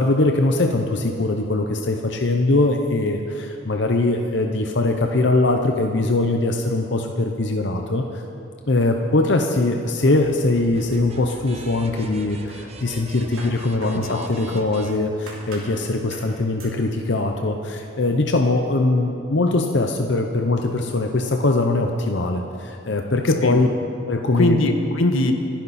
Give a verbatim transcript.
vedere che non sei tanto sicuro di quello che stai facendo e magari eh, di fare capire all'altro che hai bisogno di essere un po' supervisionato. Eh, potresti, se sei, sei un po' stufo anche di, di sentirti dire come vanno fatte le cose, eh, di essere costantemente criticato, eh, diciamo ehm, molto spesso per, per molte persone questa cosa non è ottimale, eh, perché poi Sì. eh, come Quindi, quindi